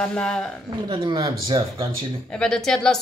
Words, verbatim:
ما غادي ما بزاف كنمشي بعدا تي هاد